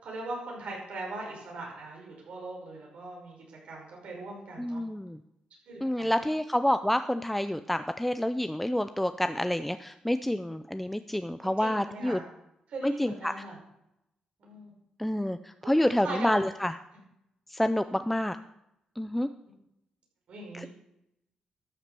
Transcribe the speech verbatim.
เขาเรียกว่าคนไทยแปลว่าอิสระนะ อยู่ทั่วโลกเลย แล้วก็มีกิจกรรมก็ไปร่วมกัอืนเนาะ ม ช่วยเหลือืม อกัน แล้วที่เขาบอกว่าคนไทยอยู่ต่างประเทศ แล้วหญิงไม่รวมตัวกัน อะไรอย่างเงี้ย ไม่จริง อันนี้ไม่จริง เพไมรา่ะวจร่ิางทใช่ไหมี่อคยูะ? ่ ไม่จรเคยได้ยินเิหมงือนคกั่ะ นน่ะ อืม เออ เพราะอยูแล้ว่แถวนี้มาเลยค่ะ สนุกมาก ๆ อือฮึ อุ๊ย อย่างงี้